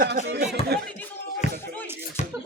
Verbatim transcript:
Kasi hindi rin naman, hindi